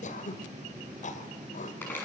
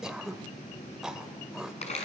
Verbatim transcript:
(no speech)